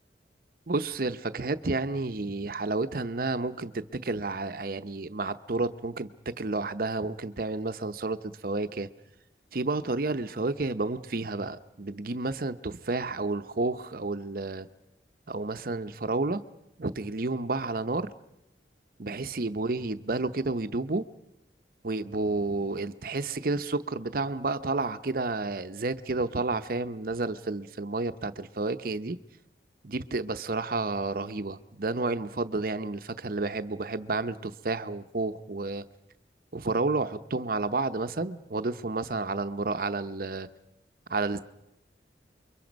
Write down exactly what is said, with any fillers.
بص، الفاكهات يعني حلاوتها انها ممكن تتاكل ع- يعني مع التورت، ممكن تتاكل لوحدها، ممكن تعمل مثلا سلطة فواكه. في بقى طريقة للفواكه بموت فيها بقى، بتجيب مثلا التفاح او الخوخ او ال او مثلا الفراولة، وتغليهم بقى على نار بحيث يبقوا ايه، يتبالوا كده ويدوبوا، ويبقوا تحس كده السكر بتاعهم بقى طلع كده، زاد كده وطلع فاهم، نزل في ال- في المية بتاعت الفواكه دي. دي بتبقى الصراحة رهيبة. ده نوعي المفضل يعني من الفاكهة اللي بحبه. بحب أعمل تفاح وخوخ و- وفراولة وأحطهم على بعض مثلا، وأضيفهم مثلا على المرا على ال على